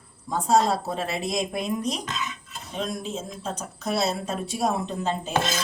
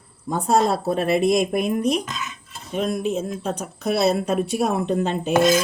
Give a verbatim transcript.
మసాలా కూర రెడీ అయిపోయింది. చూడండి ఎంత చక్కగా ఎంత రుచిగా ఉంటుందంటే